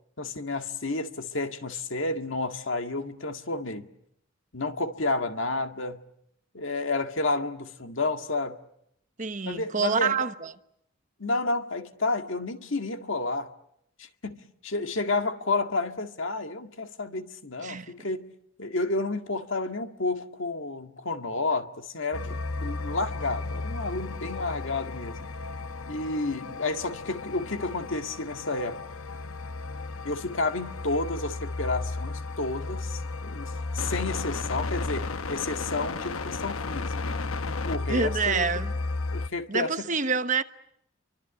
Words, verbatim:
Então, assim, minha sexta, sétima série, nossa, aí eu me transformei. Não copiava nada, é, era aquele aluno do fundão, sabe? Na, Sim, ver- na verdade, colava. não, não, aí que tá, eu nem queria colar. Che- Chegava a cola para mim e falava assim: ah, eu não quero saber disso, não. Fica aí. Eu, eu não me importava nem um pouco com, com nota, assim, eu era que largado, era um aluno bem largado mesmo. E aí, só que que- o que que acontecia nessa época? Eu ficava em todas as recuperações, todas, sem exceção, quer dizer, exceção de educação física. O resto era É, re- não é recuperação. possível, né?